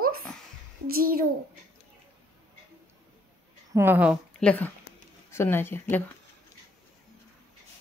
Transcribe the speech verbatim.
Zero. ओहो, लिखो सुनना चाहिए, लिखो।